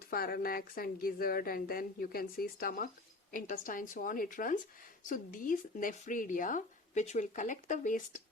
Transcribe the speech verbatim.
pharynx and gizzard, and then you can see stomach, intestine, so on it runs. So these nephridia, which will collect the waste